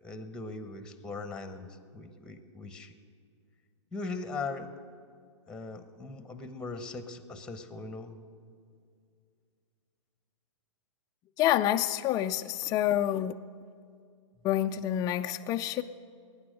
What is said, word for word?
uh, the way we explore an island, which, which usually are uh, m- a bit more sex successful, you know. Yeah, nice choice. So, going to the next question.